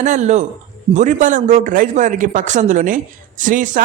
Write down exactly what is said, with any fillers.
ఛానల్లో బురిపాలెం రోడ్ రైతు బజార్కి పక్క సందులోనే శ్రీ